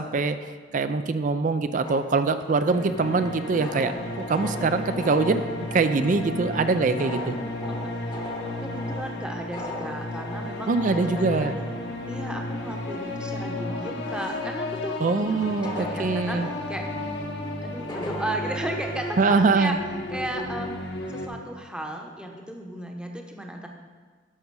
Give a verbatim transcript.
Sampai kayak mungkin ngomong gitu atau kalau nggak keluarga mungkin teman gitu yang kayak, "Oh kamu sekarang ketika hujan kayak gini?" Gitu, ada nggak yang kayak gitu? Kebetulan nggak ada sih, Kak, karena memang Oh nggak ada juga? iya aku ngelakuin itu secara diem-diem, Kak, karena aku tuh Oh, kayak kadang oke. kayak aduh berdoa gitu kan kayak nggak tahu Heeh kenapa kayak heeh. kayak, mmm, sesuatu hal yang itu hubungannya tuh cuman antara